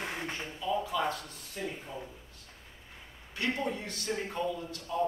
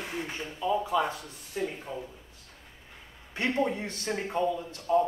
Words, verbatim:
confusion, all classes, semicolons. People use semicolons all